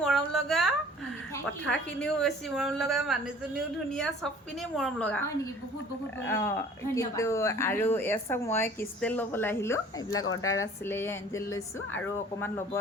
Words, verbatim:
মৰম লগা কথাখিনিও বেছি মৰম লগা মানুহজনীও ধুনীয়া চব পিনে মৰম লগা অঁ কিন্তু আৰু এয়া চাওক মই ক্ৰিষ্টেল ল'বলৈ আহিলোঁ এইবিলাক অৰ্ডাৰ আছিলে এঞ্জেল লৈছোঁ আৰু অকণমান ল'ব